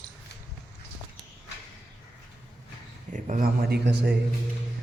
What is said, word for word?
हे बघा मध्ये कसं आहे,